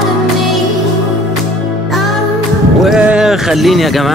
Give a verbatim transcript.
وخليني يا جماعة